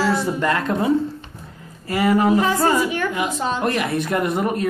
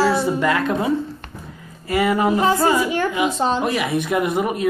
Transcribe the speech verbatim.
Here's the back of him. And on the front, his earpiece uh, on. Oh yeah, he's got his little ear.